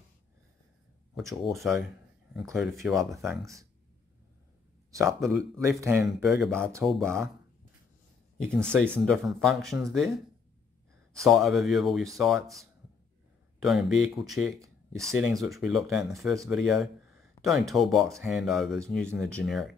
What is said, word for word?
which will also include a few other things. So up the left hand burger bar toolbar, you can see some different functions there. Site overview of all your sites, doing a vehicle check, your settings which we looked at in the first video, doing toolbox handovers using the generic